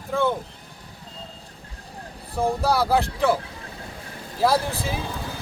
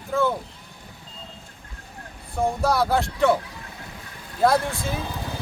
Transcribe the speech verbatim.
मित्रो, चौदा ऑगस्ट या दिवशी